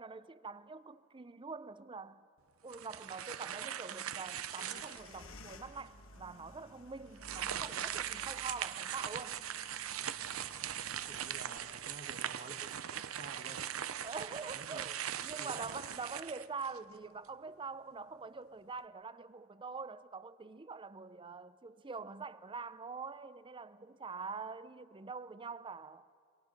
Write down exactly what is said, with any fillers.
Nó nói chuyện đáng yêu cực kỳ luôn. Nói chung là ôi gặp thì nó tôi cảm giác như kiểu được tắm trong một dòng muối mát lạnh. Và nó rất là thông minh. Nó có thể rất là hay ho và sáng tạo luôn. Nhưng mà nó vẫn, nó vẫn liệt ra bởi vì và ông biết sao ông nó không có nhiều thời gian để nó làm nhiệm vụ của tôi. Nó chỉ có một tí gọi là buổi uh, chiều chiều nó rảnh nó làm thôi. Thế nên là cũng chả đi được đến đâu với nhau cả.